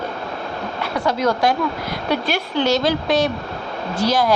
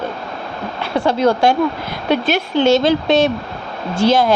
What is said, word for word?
ऐसा भी होता है ना। तो जिस लेवल पे जिया है